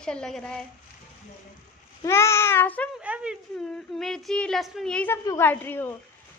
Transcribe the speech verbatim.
अच्छा लग रहा है। मैं आसम अभी मिर्ची लहसुन यही सब क्यों काट रही हो?